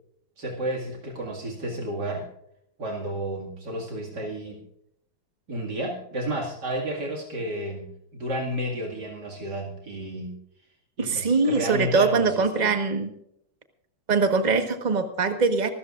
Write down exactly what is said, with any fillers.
¿Se puede decir que conociste ese lugar cuando solo estuviste ahí un día? Es más, hay viajeros que duran medio día en una ciudad y, y pues Sí, sobre realmente todo la cuando conociste. compran, cuando compran estos como pack de viaje